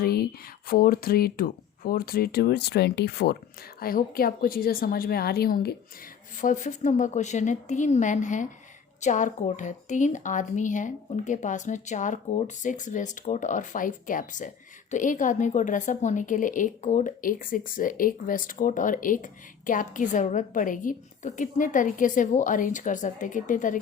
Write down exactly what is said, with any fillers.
Three four three to four three to it's twenty four. I hope कि आपको चीज़ें समझ में आ रही होंगी। फिफ्थ नंबर क्वेश्चन है, तीन मैन हैं चार कोट है, तीन आदमी हैं उनके पास में चार कोट, सिक्स वेस्ट कोट और फाइव कैप्स है। तो एक आदमी को ड्रेसअप होने के लिए एक कोट, एक सिक्स एक वेस्ट कोट और एक कैप की ज़रूरत पड़ेगी। तो कितने तरीके से वो अरेंज कर सकते हैं, कितने तरीके